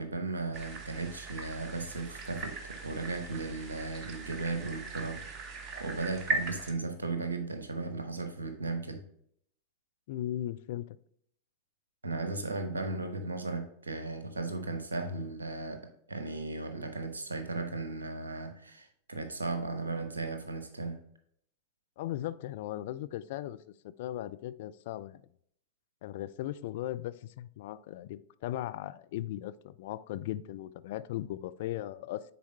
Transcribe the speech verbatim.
البان ما كانتش بس اختفت ورجعت للانتداب والطلب، وبدأت حرب استنزاف طويلة جدا شبه اللي حصل في فيتنام كده. امم فهمتك. أنا عايز أسألك بقى من وجهة نظرك، آه، الغزو كان سهل آه، يعني ولا كانت السيطرة كان آه، كانت صعبة على بلد زي أفغانستان؟ اه بالظبط، يعني هو الغزو كان سهل بس السيطرة بعد كده كانت صعبة يعني. أفغانستان مش مجرد بس ساحة معقدة، دي مجتمع إبلي أصلا معقد جدا وطبيعته الجغرافية